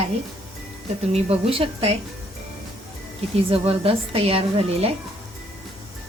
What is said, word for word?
आहे तर तुम्ही बघू शकताय किती जबरदस्त तयार झालेला आहे।